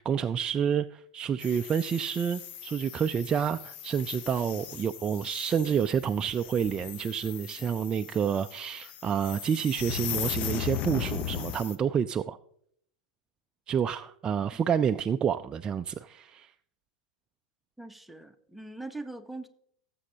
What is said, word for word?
工程师、数据分析师、数据科学家，甚至到有甚至有些同事会连就是像那个啊、呃、机器学习模型的一些部署什么，他们都会做，就呃覆盖面挺广的这样子。确实，嗯，那这个工